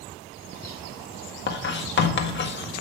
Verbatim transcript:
(no speech)